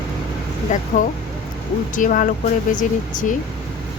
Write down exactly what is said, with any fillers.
দেখো উল্টিয়ে ভালো করে ভেজে নিচ্ছি।